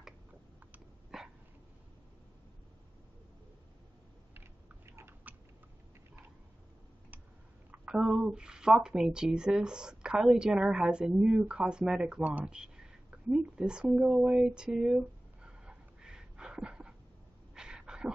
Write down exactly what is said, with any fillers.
Oh, fuck me, Jesus. Kylie Jenner has a new cosmetic launch. Can we make this one go away, too?